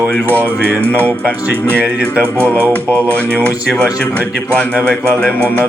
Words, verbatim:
У Львові, ну у перші дні літа була у полоні. Усі ваші вроді плани виклали, мов на